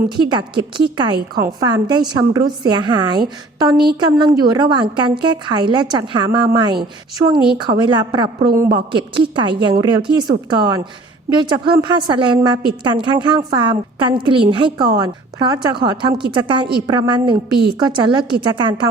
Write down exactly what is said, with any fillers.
ที่ดักเก็บขี้ไก่ของฟาร์มได้ชำรุดเสียหายตอนนี้กำลังอยู่ระหว่างการแก้ไขและจัดหามาใหม่ช่วงนี้ขอเวลาปรับปรุงบ่อเก็บขี้ไก่อย่างเร็วที่สุดก่อนโดยจะเพิ่มผ้าสแลนมาปิดกันข้างๆฟาร์มกันกลิ่นให้ก่อนเพราะจะขอทำกิจการอีกประมาณหนึ่งปีก็จะเลิกกิจการทำ